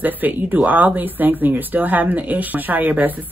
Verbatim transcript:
that fit. You do all these things and you're still having the issue. Try your best to